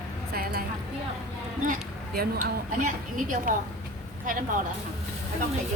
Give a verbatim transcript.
ใส่อะไรเปรี้ยวเนี่ยเดี๋ยวหนูเอาอันเนี้ยอีกนิดเดียวพอแค่นั้นพอแล้วไม่ต้องใส่เยอะ